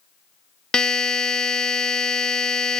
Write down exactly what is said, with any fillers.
(no speech)